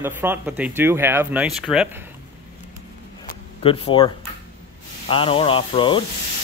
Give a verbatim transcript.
in the front, but they do have nice grip. Good for on or off road.